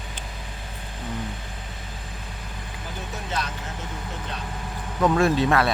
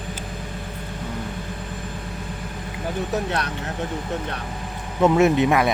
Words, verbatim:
มาดูต้นยางนะก็ดูต้นยางร่มรื่นดีมากเลย